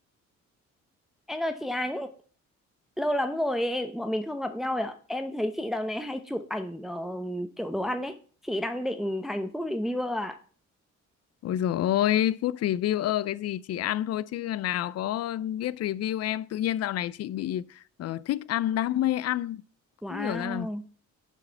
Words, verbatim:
Em ơi chị Ánh, lâu lắm rồi bọn mình không gặp nhau ạ. Em thấy chị dạo này hay chụp ảnh ờ, kiểu đồ ăn ấy. Chị đang định thành food reviewer à? Ôi dồi ôi, food reviewer cái gì chỉ ăn thôi chứ nào có biết review em. Tự nhiên dạo này chị bị ờ, thích ăn, đam mê ăn. Không hiểu ra làm. Wow.